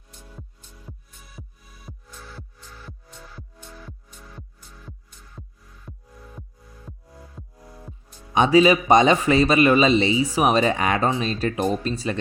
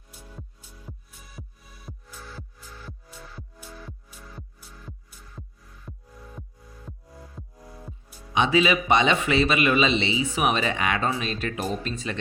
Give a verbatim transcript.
അതിൽ പല ഫ്ലേവറിലുള്ള ലേസും അവർ add on ആയിട്ട് ടോപ്പിങ്സിലൊക്കെ